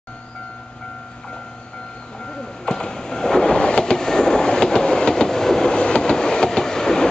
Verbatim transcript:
(no speech)